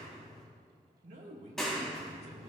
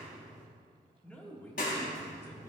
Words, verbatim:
No, we